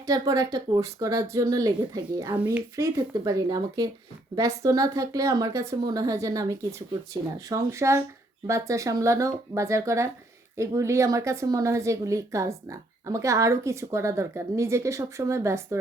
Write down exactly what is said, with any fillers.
একটার পর একটা কোর্স করার জন্য লেগে থাকি, আমি ফ্রি থাকতে পারি না। আমাকে ব্যস্ত না থাকলে আমার কাছে মনে হয় যেন আমি কিছু করছি না। সংসার, বাচ্চা সামলানো, বাজার করা, এগুলি আমার কাছে মনে হয় যে এগুলি কাজ না, আমাকে আরও কিছু করা দরকার। নিজেকে সবসময় ব্যস্ত